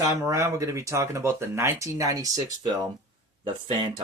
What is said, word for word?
time around, we're going to be talking about the nineteen ninety-six film, The Phantom.